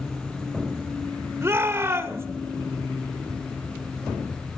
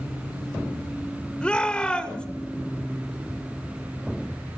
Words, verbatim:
Load!